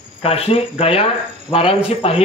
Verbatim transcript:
काशी गया वाराणसी पाहिजे